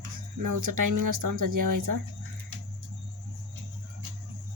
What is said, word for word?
नऊचा टायमिंग असतो आमचा जेवायचा.